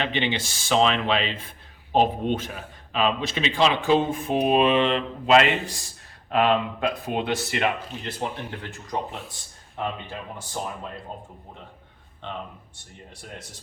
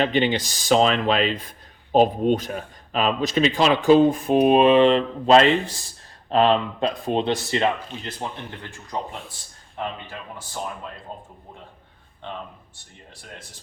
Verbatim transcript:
up getting a sine wave of water, um, which can be kind of cool for waves, um, but for this setup, we just want individual droplets. Um, you don't want a sine wave of the water. Um, so yeah, so that's just